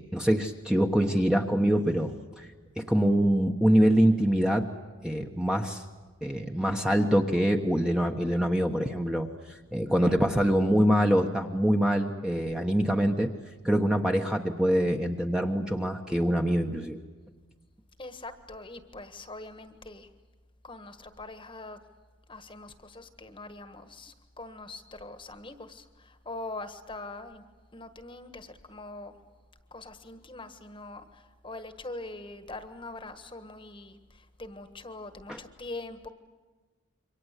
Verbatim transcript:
no sé si vos coincidirás conmigo, pero es como un, un nivel de intimidad eh, más, eh, más alto que el de, un, el de un amigo, por ejemplo. Eh, cuando te pasa algo muy malo, estás muy mal eh, anímicamente, creo que una pareja te puede entender mucho más que un amigo inclusive. Exacto, y pues obviamente con nuestra pareja hacemos cosas que no haríamos con nuestros amigos, o hasta no tienen que ser como cosas íntimas, sino o el hecho de dar un abrazo muy de mucho de mucho tiempo